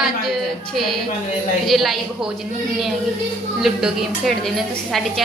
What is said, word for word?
ਅੱਜ ਛੇ ਵਜੇ ਲਾਈਵ ਹੋ ਜਿੰਨੀ ਹੁੰਨੇ ਹੈਗੇ ਲੁੱਡੋ ਗੇਮ ਖੇਡਦੇ ਨੇ ਤੁਸੀਂ ਸਾਡੇ